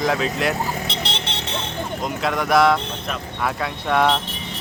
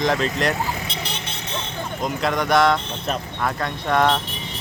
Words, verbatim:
भेटलेत ओमकार दादा, आकांक्षा,